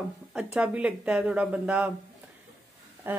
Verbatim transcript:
अच्छा भी लगता है, थोड़ा बंदा